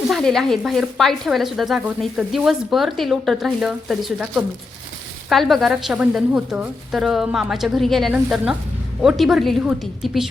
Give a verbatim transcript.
झालेले आहेत. बाहेर पाय ठेवायला सुद्धा जागा होत नाही. इतकं दिवसभर ते लोटत राहिलं तरीसुद्धा कमीच. काल बघा रक्षाबंधन होतं तर मामाच्या घरी गेल्यानंतर ना ओटी भरलेली होती ती पिशवी